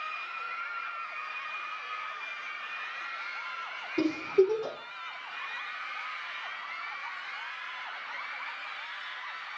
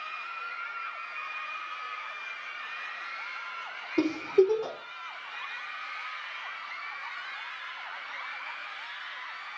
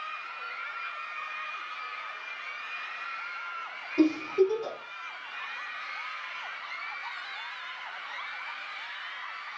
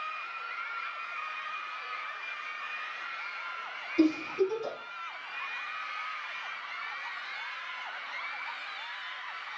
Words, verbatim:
(no speech)